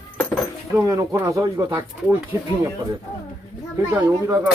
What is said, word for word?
그럼 해놓고 나서 이거 다 올 디핑해버려. 그러니까 여기다가